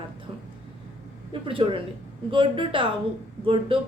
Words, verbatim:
అర్థం. ఇప్పుడు చూడండి, గొడ్డుటావు, గొడ్డు